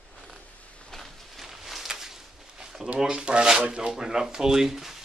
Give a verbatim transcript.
For the most part, I like to open it up fully